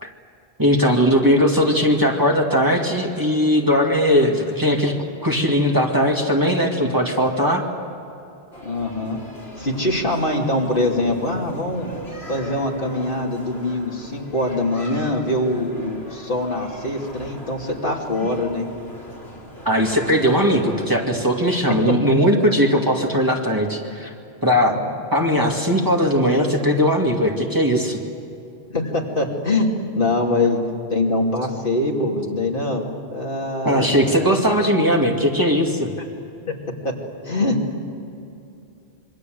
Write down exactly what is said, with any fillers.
Então, do domingo eu sou do time que acorda tarde e dorme. Tem aquele cochilinho da tarde também, né? Que não pode faltar. Aham. Se te chamar então, por exemplo, ah, vamos fazer uma caminhada domingo, cinco horas da manhã, ver o sol nascer, esse trem, então você tá fora, né? Aí você perdeu um amigo, porque é a pessoa que me chama. No, no único dia que eu posso acordar tarde pra caminhar cinco horas da manhã, você perdeu um amigo. O que que é isso? Não, mas tem que dar um passeio, pô, não tem não. Ah, Ah, achei que você gostava de mim, amigo. O que que é isso?